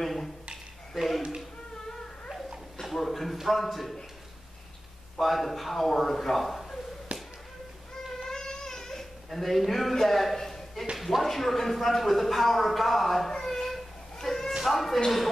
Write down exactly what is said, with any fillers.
when they were confronted by the power of God. And they knew that it, once you were confronted with the power of God, that something was going